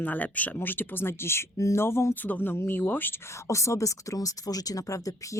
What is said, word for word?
na lepsze. Możecie poznać dziś nową, cudowną miłość, osobę, z którą stworzycie naprawdę piękną